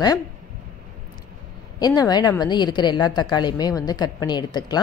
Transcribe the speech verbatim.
இந்த மாதிரி நம்ம வந்து இருக்கிற எல்லா தக்காளியுமே வந்து கட் பண்ணி எடுத்துக்கலாம்.